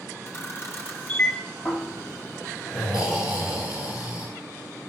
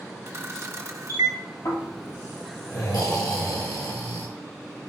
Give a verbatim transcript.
(no speech)